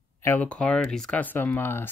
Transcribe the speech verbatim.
Alucard. He's got some uh,